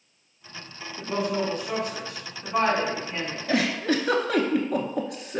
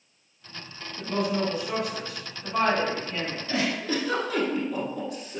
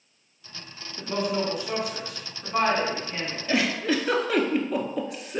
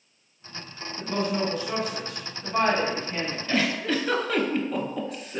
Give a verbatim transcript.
Most noble sorceress, provided it can be. I know,